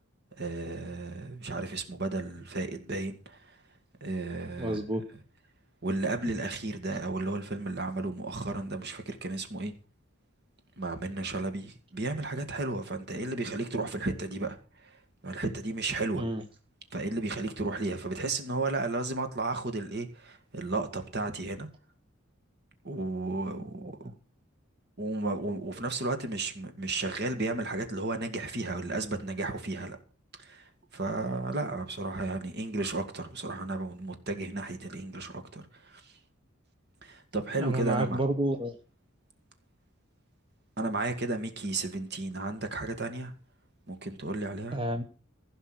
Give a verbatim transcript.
آه، مش عارف اسمه، بدل فائد باين. آه، مظبوط. واللي قبل الأخير ده، أو اللي هو الفيلم اللي عمله مؤخرا ده، مش فاكر كان اسمه إيه، مع منة شلبي. بيعمل حاجات حلوة، فأنت إيه اللي بيخليك تروح في الحتة دي بقى؟ ما الحتة دي مش حلوة. مم. فإيه اللي بيخليك تروح ليها؟ فبتحس إن هو لأ، لازم أطلع أخد الإيه، اللقطة بتاعتي هنا. و... وما- و... وفي نفس الوقت مش مش شغال بيعمل حاجات اللي هو ناجح فيها واللي اثبت نجاحه فيها، لا. فلا بصراحة يعني انجلش اكتر، بصراحة انا متجه ناحية الانجليش اكتر. طب حلو انا كده. انا معاك مع... برضو. انا معايا كده ميكي سبعتاشر. عندك حاجة تانية ممكن تقولي عليها؟ آه،